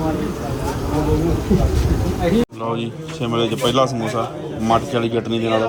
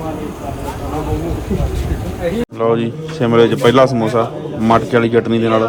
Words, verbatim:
ਲਓ ਜੀ ਸਿਮਲੇ 'ਚ ਪਹਿਲਾ ਸਮੋਸਾ ਮਟਕੇ ਵਾਲੀ ਚਟਨੀ ਦੇ ਨਾਲ।